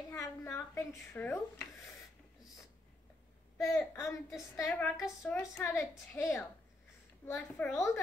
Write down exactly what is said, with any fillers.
have not been true. But um, the Styracosaurus had a tail. Like for old